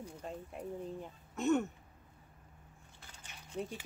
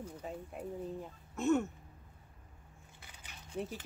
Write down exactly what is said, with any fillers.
cây cây đi nha. Nên kia